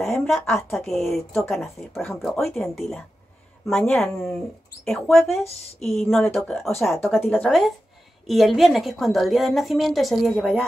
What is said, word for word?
la hembra hasta que toca nacer. Por ejemplo, hoy tienen tila. Mañana es jueves y no le toca, o sea, toca tila otra vez. Y el viernes, que es cuando el día del nacimiento, ese día lleva ya